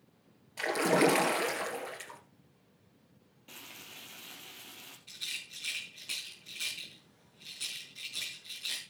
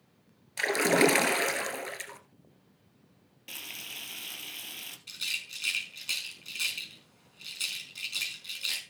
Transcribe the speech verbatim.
(no speech)